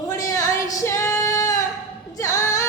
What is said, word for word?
ওরে আয়শা